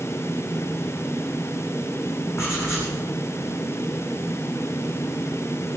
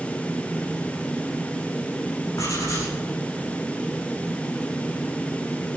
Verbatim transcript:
(no speech)